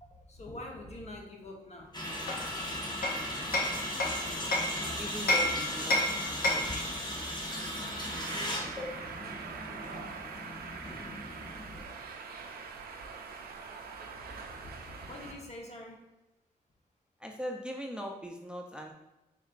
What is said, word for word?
So why would you not give up now? Even though it's not. What did you say, sorry? I said giving up is not an